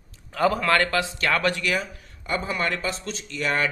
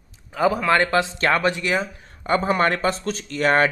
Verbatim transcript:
अब हमारे पास क्या बच गया, अब हमारे पास कुछ